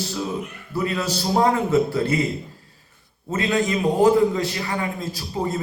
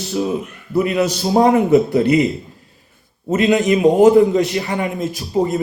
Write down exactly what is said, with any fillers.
수, 누리는 수많은 것들이 우리는 이 모든 것이 하나님의 축복임을